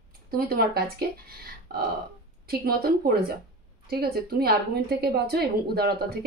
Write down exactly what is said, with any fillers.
তুমি তোমার কাজকে ঠিক মতন করে যাও, ঠিক আছে? তুমি আর্গুমেন্ট থেকে বাঁচো এবং উদারতা থেকে